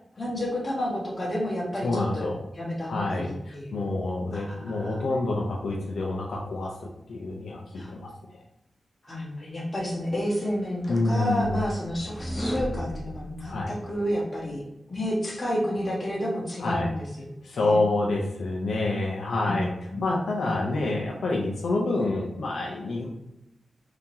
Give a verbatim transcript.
半熟卵とかでもやっぱりそうちょっとなんですよ。やめた方がいいっはい。ていう。もうね、もうほとんどの確率でお腹壊すっていうには聞いてますね。はい、やっぱりその衛生面うとか、まあ、ん。その食習慣っていうのがはい。全くやっぱりね、近い国だけれども違はい。うんですよね。そうですね、うはい。まあ、たん。だね、やっぱりその分、まあ、に